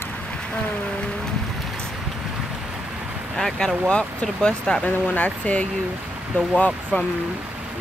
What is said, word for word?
Um, I gotta walk to the bus stop, and then when I tell you the walk from